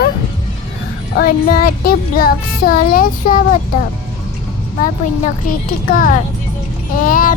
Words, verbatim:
অন্য এটি ব্লগ চলে স্বাগতম। মই পুণ্যকৃতিকৰ।